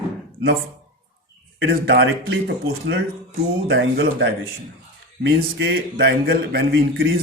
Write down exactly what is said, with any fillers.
Now it is directly proportional to the angle of diversion. Means ke the angle when we increase